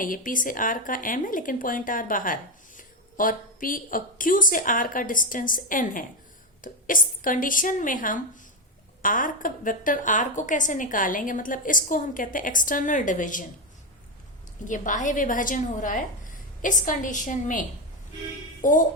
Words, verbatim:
ये पी से आर का एम है लेकिन पॉइंट आर बाहर है, और पी और क्यू से आर का डिस्टेंस एन है। तो इस कंडीशन में हम आर का वेक्टर आर को कैसे निकालेंगे, मतलब इसको हम कहते हैं एक्सटर्नल डिवीजन, ये बाह्य विभाजन हो रहा है। इस कंडीशन में ओ